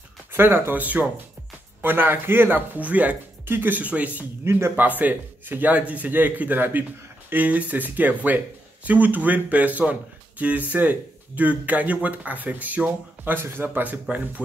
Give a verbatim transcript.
Faites attention, on n'a rien à prouver à qui que ce soit ici. Nul n'est parfait. C'est déjà dit, c'est déjà écrit dans la Bible. Et c'est ce qui est vrai. Si vous trouvez une personne qui essaie de gagner votre affection en se faisant passer par une